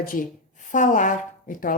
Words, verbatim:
de falar. Então,